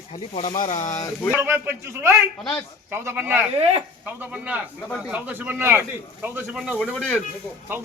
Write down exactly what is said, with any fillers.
खाली फोडा महाराज. रुपये पंचवीस रुपये पन्नास चौदा पन्नास चौदा पन्नास चौदाशे पन्नास चौदाशे पन्नास घोडे वडील.